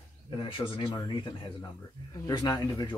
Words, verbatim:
and then it shows a name underneath it and has a number. Mm-hmm. There's not individual